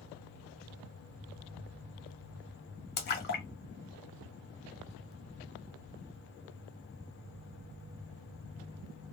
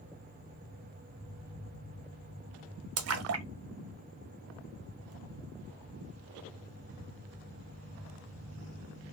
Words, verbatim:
(no speech)